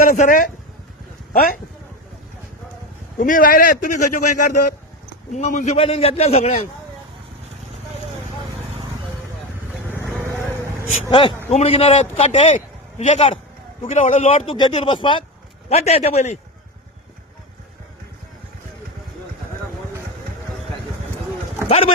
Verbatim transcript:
sir हय तुम्ही भायर आहेत तुम्ही खंयच्यो खंय करतात तुमकां म्युन्सिपालिटीन घेतल्या सगळ्यांक तुमणी किनार आहेत काट हे तुझे काढ तू कितें व्हडलो लॉड तू गेटीर बसपाक काट ते पयलीं काड